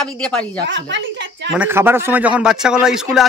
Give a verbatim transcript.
দিয়ে পালিয়ে যাচ্ছিল। মানে খাবারের সময় যখন বাচ্চাগুলো স্কুলে